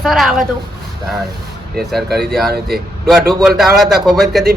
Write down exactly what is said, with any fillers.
Sir આવે તો તે સર કરી દેવાનું છે. દોઢું બોલતા આવડતા ખૂબ જ કદી